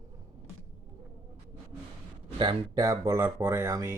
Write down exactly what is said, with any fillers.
টাইমটা বলার পরে আমি